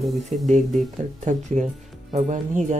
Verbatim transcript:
लोग इसे देख देख कर थक चुके हैं। भगवान नहीं जाने